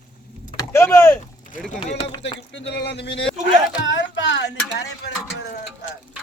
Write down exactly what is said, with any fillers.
ஏமே எடுக்கங்க கொடுத்த gift சொல்லலாம் அந்த மீன் ஆரம்பா நீ கரை பர